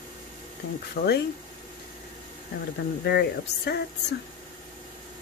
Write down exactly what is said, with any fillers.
thankfully. I would have been very upset